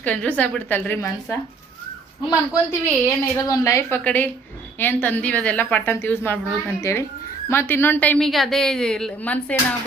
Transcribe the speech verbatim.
ಕಂಜೂಸ ಬಿಡ್ತಲ್ರಿ ಮನ್ಸ ಹ್ಞೂ ಅನ್ಕೊಂತೀವಿ ಏನು ಇರೋದು ಒಂದು ಲೈಫ್ ಆ ಕಡೆ ಏನು ತಂದೀವಿ ಅದೆಲ್ಲ ಪಟ್ಟಂತ ಯೂಸ್ ಮಾಡ್ಬಿಡ್ಬೇಕು ಅಂತೇಳಿ ಮತ್ತು ಇನ್ನೊಂದು ಟೈಮಿಗೆ ಅದೇ ಮನ್ಸೇನ